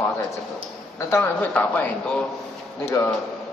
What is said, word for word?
花在这个，那当然会打败很多那个